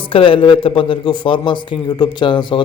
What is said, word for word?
ನಮಸ್ಕಾರ ಎಲ್ಲ ರೈತ ಬಂಧುಗಳಿಗೂ ಫಾರ್ಮರ್ಸ್ ಕಿಂಗ್ ಯೂಟ್ಯೂಬ್ ಚಾನಲ್ ಸ್ವಾಗತ.